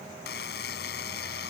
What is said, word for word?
(no speech)